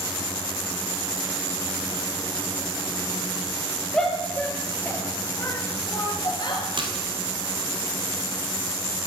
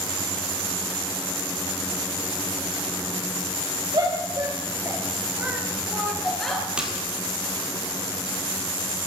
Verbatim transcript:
(no speech)